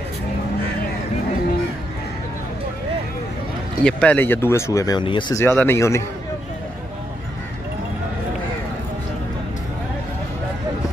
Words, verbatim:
ये पहले या दूसरे सूए में होनी है, इससे ज़्यादा नहीं होनी।